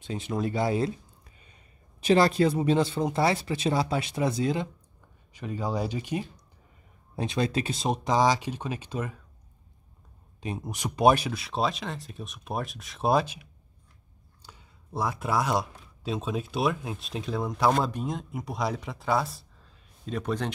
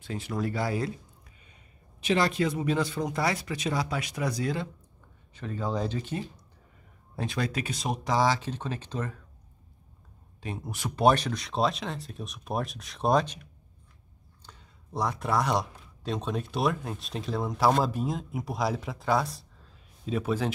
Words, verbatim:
se a gente não ligar ele. Tirar aqui as bobinas frontais para tirar a parte traseira. Deixa eu ligar o L E D aqui. A gente vai ter que soltar aquele conector. Tem um suporte do chicote, né? Esse aqui é o suporte do chicote. Lá atrás, ó, tem um conector. A gente tem que levantar uma binha, empurrar ele para trás. E depois a gente